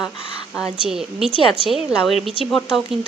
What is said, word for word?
যে বিচি আছে লাউয়ের বিচি ভর্তাও কিন্তু